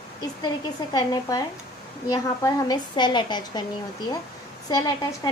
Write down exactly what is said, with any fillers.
इस तरीके से करने पर यहाँ पर हमें सेल अटैच करनी होती है। Cell attach